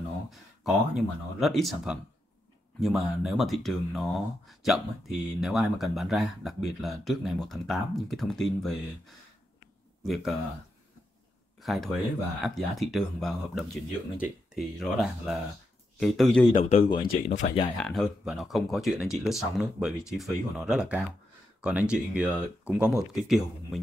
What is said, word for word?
nó có nhưng mà nó rất ít sản phẩm. Nhưng mà nếu mà thị trường nó chậm ấy, thì nếu ai mà cần bán ra, đặc biệt là trước ngày một tháng tám, những cái thông tin về việc uh, khai thuế và áp giá thị trường vào hợp đồng chuyển nhượng anh chị, thì rõ ràng là cái tư duy đầu tư của anh chị nó phải dài hạn hơn, và nó không có chuyện anh chị lướt sóng nữa, bởi vì chi phí của nó rất là cao. Còn anh chị uh, cũng có một cái kiểu mình